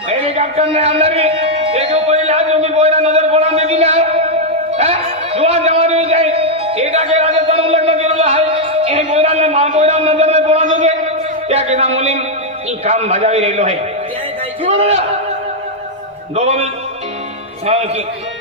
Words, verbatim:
helicopter ने अंदर ही एक कोई लाज जो भी बोरा नजर पड़ा नहीं ना हैं दुआ जवानी हो जाए एटा के राजस्थान लगना जरूर है ए बोरा ने मां बोरा नजर में पड़ा दोगे क्या के नाम मुलिम ई काम भजावी रहलो है क्यों ना दो मिनट हां की